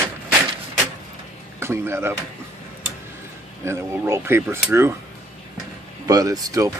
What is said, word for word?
clean that up, and it will roll paper through, but it's still